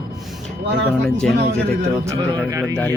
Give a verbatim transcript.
এই কারণে জ্যাম এই যে দেখতে পাচ্ছেন গাড়িগুলো দাঁড়িয়ে